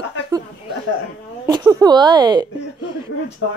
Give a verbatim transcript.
What?